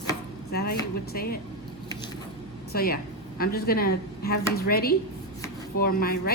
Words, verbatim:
Is that how you would say it? So yeah, I'm just gonna have these ready for my rice.